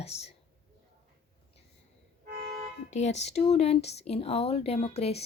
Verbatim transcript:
Dear students, in all democracies,